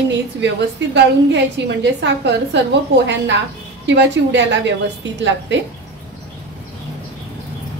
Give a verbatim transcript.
नीच व्यवस्थित गाळून घ्यायची, म्हणजे साखर सर्व पोह्यांना किंवा चिवड्याला व्यवस्थित लागते।